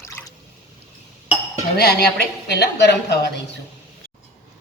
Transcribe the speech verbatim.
હવે આને આપણે પહેલાં ગરમ થવા દઈશું.